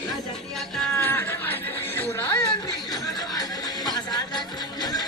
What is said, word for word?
Aja tiata urayan di pasada